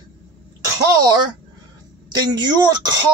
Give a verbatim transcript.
car, then your car